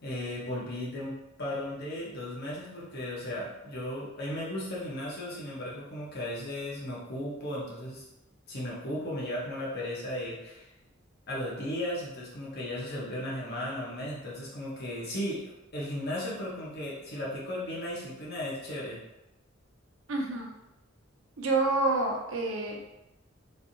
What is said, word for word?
Eh, volví de un parón de dos meses porque, o sea, yo, a mí me gusta el gimnasio, sin embargo, como que a veces me ocupo, entonces, si me ocupo, me lleva como la pereza de a los días, entonces como que ya eso se vuelve una semana, un mes, entonces como que sí, el gimnasio, pero como que si lo aplico bien la disciplina es chévere. Ujú. Yo, eh,